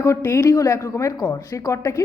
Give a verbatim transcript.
দেখো টেইলই হলো এক রকমের কর। সেই করটা কি?